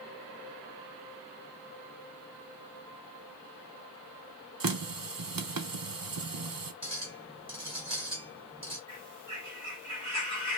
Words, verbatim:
(no speech)